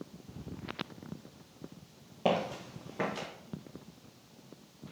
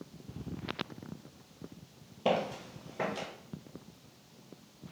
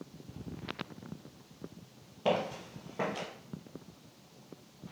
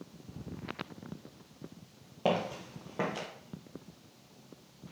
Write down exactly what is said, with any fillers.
(no speech)